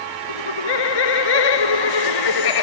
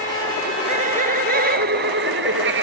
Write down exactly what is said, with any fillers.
(no speech)